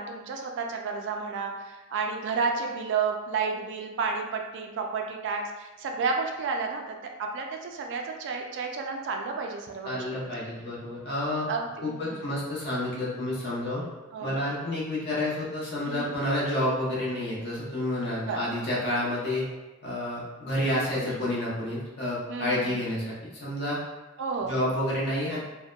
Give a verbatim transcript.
तुमच्या स्वतःच्या गरजा म्हणा आणि घराचे बिलं, लाईट बिल, पाणीपट्टी, प्रॉपर्टी टॅक्स सगळ्या गोष्टी आल्या ना, तर त्या आपल्याला त्याचं सगळ्याचं चय चय-चलन चाललं पाहिजे सर्व चाललं गोष्टींचं. पाहिजेत, बरोबर. अ, अगदी. खूपच मस्त सांगितलं तुम्ही समजावून. हो. मला आणखीन एक विचारायचं होतं, हं, समजा हं. कोणाला जॉब वगैरे नाही आहे, जसं तुम्ही म्हणालात बरं. आधीच्या काळामध्ये अ, घरी असायचं कोणी ना कोणी अ, हं, हं. काळजी घेण्यासाठी. समजा हो, हो. जॉब वगैरे नाही आहे